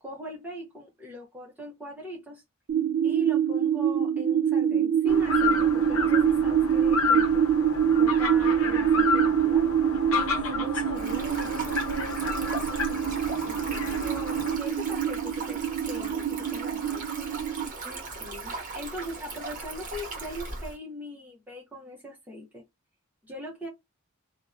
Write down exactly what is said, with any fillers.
cojo el bacon, lo corto en cuadritos y lo pongo en un sartén sin aceite, porque no sé si sabes que el bacon bota el aceite natural. Entonces, aprovechando que ya yo freí mi bacon en ese aceite, yo lo que